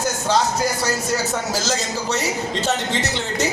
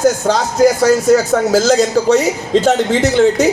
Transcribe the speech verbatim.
రాష్ట్రీయ స్వయం సేవక్ సంఘ్ మెల్లగా వెనుకపోయి ఇట్లాంటి మీటింగ్లు పెట్టి